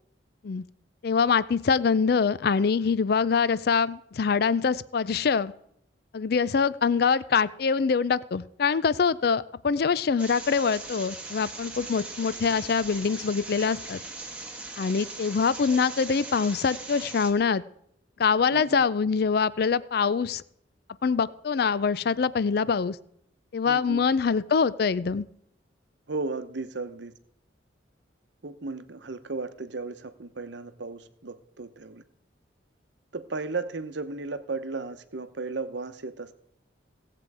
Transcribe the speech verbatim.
हं. तेव्हा मातीचा गंध आणि हिरवागार असा झाडांचा स्पर्श अगदी असं अंगावर काटे येऊन देऊन टाकतो. कारण कसं होतं, आपण जेव्हा शहराकडे वळतो, तेव्हा आपण खूप मोठमोठ्या अशा बिल्डिंग्स बघितलेल्या असतात आणि तेव्हा पुन्हा कधीतरी पावसात किंवा श्रावणात गावाला जाऊन जेव्हा आपल्याला पाऊस आपण बघतो ना, वर्षातला पहिला पाऊस, तेव्हा हं, हं. मन हलकं होतं एकदम. हो, अगदीच, अगदीच. खूप मन हलकं वाटतं ज्यावेळेस आपण पहिल्यांदा पाऊस बघतो त्यावेळेस. तर पहिला थेंब जमिनीला पडलाच किंवा पहिला वास येत असतो.